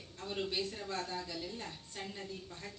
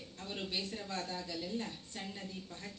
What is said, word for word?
ಅವರು ಬೇಸರವಾದಾಗಲೆಲ್ಲ ಸಣ್ಣ ದೀಪ ಹಚ್ಚಿ